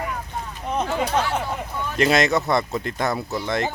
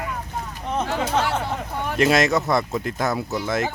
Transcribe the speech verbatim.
ยังไงก็ฝากกดติดตามกดไลค์